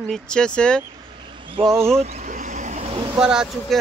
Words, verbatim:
नीचे से बहुत ऊपर आ चुके